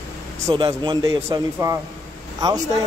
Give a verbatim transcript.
So that's one day of seventy-five? I'll stay